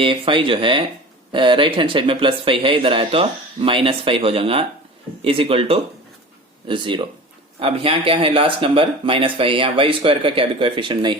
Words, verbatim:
ये फाइव जो है राइट हैंड साइड में प्लस फाइव है, इधर आए तो माइनस फाइव हो जाएगा, इज इक्वल टू जीरो। अब यहाँ क्या है लास्ट नंबर माइनस फाइव, यहाँ वाई स्क्वायर का क्या भी कोएफिशिएंट नहीं है।